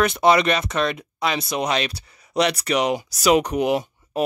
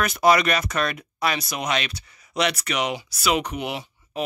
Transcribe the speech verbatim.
First autograph card. I'm so hyped. Let's go. So cool.